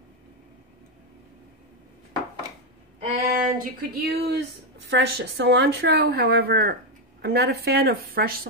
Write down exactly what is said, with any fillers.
And you could use fresh cilantro, however, I'm not a fan of fresh